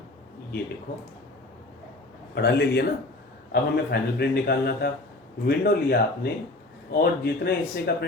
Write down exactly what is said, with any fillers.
ये देखो पढ़ा ले लिया ना। अब हमें फाइनल प्रिंट निकालना था। विंडो लिया आपने और जितने हिस्से का प्रिंट